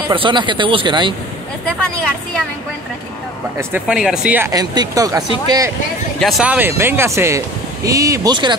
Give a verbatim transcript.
Personas que te busquen ahí. Stephanie García me encuentra en TikTok. Stephanie García en TikTok. Así que ya sabe, véngase y búsquela.